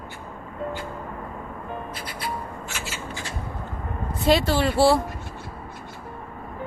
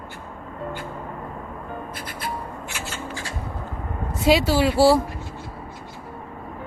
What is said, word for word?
새도 울고